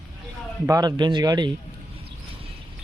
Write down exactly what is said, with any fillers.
भारत बेंज गाड़ी